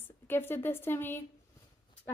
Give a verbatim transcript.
gifted this to me.